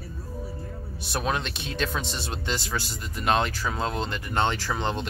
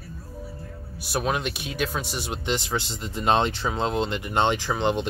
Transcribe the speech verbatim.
So one of the key differences with this versus the Denali trim level, in the Denali trim level, the